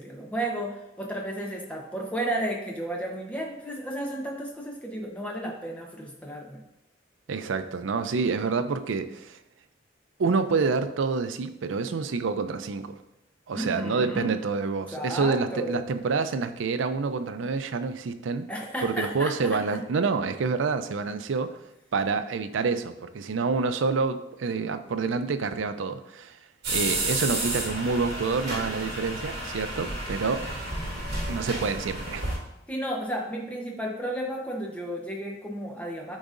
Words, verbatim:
que no juego, otras veces estar por fuera de que yo vaya muy bien. Pues, o sea, son tantas cosas que yo digo, no vale la pena frustrarme. Exacto, ¿no? Sí, es verdad porque uno puede dar todo de sí, pero es un cinco contra cinco. O sea, no depende todo de vos. Eso de las, te- las Exacto. temporadas en las que era uno contra nueve ya no existen porque el juego se balanceó. No, no, es que es verdad, se balanceó para evitar eso, porque si no uno solo eh, a- por delante carreaba todo. Eh, eso no quita que un muy buen jugador no haga la diferencia, ¿cierto? Pero no se puede siempre. Sí, no, o sea, mi principal problema cuando yo llegué como a Diamante